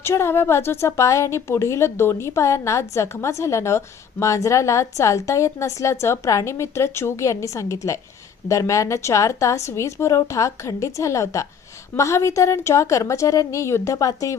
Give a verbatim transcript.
डाव्या बाजूचा पाय आणि पुढील दोन्ही पायांना जखमा झाल्यानं मांजराला चालता येत नसल्याचं प्राणीमित्र चूग यांनी सांगितलंय। दरम्यान चार तास वीज पुरवठा खंडित झाला होता। महावितरणच्या कर्मचाऱ्यांनी युद्धपातळीवर